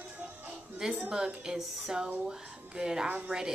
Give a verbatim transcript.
This book is so good. I've read it